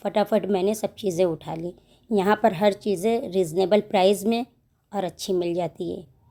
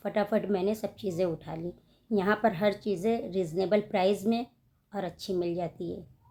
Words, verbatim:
फटाफट मैंने सब चीज़ें उठा ली। यहाँ पर हर चीज़ें रिजनेबल प्राइस में और अच्छी मिल जाती है।